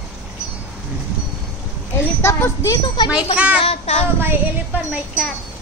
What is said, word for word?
Elephant. Tapos dito kanya may cat. Oh, may elephant, may cat.